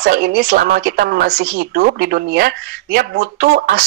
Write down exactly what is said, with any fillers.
sel ini selama kita masih hidup di dunia, dia butuh